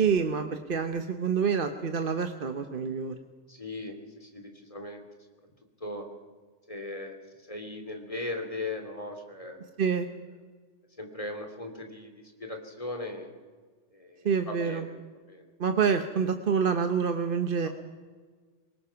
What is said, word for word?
Sì, ma perché anche secondo me l'attività all'aperto è la cosa migliore. Sì, sì, sì, decisamente, soprattutto se se sei nel verde, no, cioè, Sì, ehm, è sempre una fonte di di ispirazione e sì è fa vero. bene, fa bene. Ma poi il contatto con la natura proprio in genere